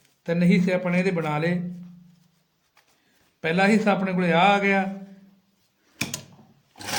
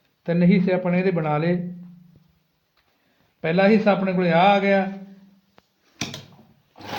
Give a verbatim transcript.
ਤਿੰਨ ਹਿੱਸੇ ਆਪਣੇ ਇਹਦੇ ਬਣਾ ਲਏ। ਪਹਿਲਾ ਹਿੱਸਾ ਆਪਣੇ ਕੋਲ ਆ ਆ ਗਿਆ,